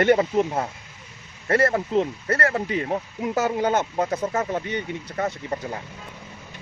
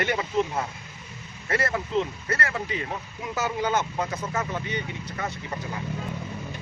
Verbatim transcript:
cái lệ bắn luôn thà cái lệ bắn luôn cái lệ bắn tỉ mà chúng ta là làm và cả sarkar keladi kini cekak segi perjalanan